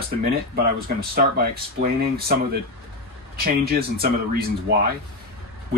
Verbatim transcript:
just a minute, but I was going to start by explaining some of the changes and some of the reasons why.